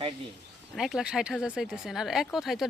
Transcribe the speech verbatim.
এক লাখ ষাট হাজার চাইতেছেন, আর এক কথায় তো